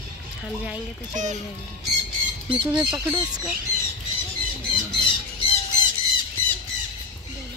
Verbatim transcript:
हम जाएंगे तो चले जाएंगे। मैं तुम्हें पकड़ो उसका।